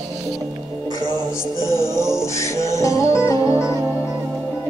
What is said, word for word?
Across the ocean.